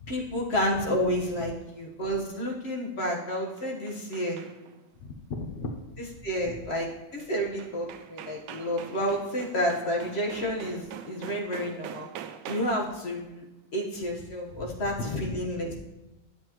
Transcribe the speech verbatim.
people can't always like you. Because looking back, I would say this year, this year, like this year really taught me like a lot. But I would say that like rejection is is very, very normal. You don't have to hate yourself or start feeling less.